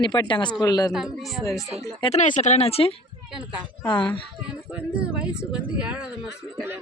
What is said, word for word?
நிப்பாட்டாங்க ஸ்கூல்ல இருந்து. சரி சரி. எத்தனை வயசுல கல்யாணம் ஆச்சு? எனக்கா? ஆ எனக்கு வந்து வயசு வந்து ஏழாவது மாதமே கல்யாணம்.